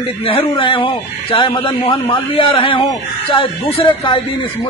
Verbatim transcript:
पंडित नेहरू रहे हों, चाहे मदन मोहन मालवीय रहे हों, चाहे दूसरे कायदीन इस